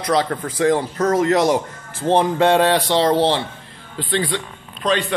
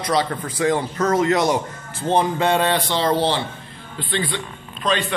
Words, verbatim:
Tracker for sale in pearl yellow. It's one badass R one. This thing's priced at